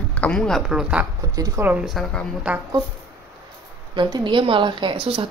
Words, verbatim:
kamu nggak perlu takut. Jadi kalau misalnya kamu takut, nanti dia malah kayak susah